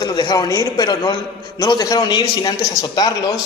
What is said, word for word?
los dejaron ir, pero no, no los dejaron ir sin antes azotarlos